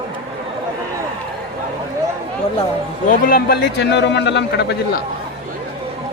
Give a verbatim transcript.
ఓబులంపల్లి చెన్నూరు మండలం కడప జిల్లా.